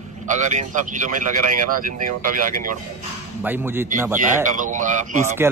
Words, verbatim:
अगर इन सब चीजों में लगे रहेंगे ना जिंदगी में कभी आगे नहीं बढ़ पाएंगे। भाई मुझे इतना पता है इसके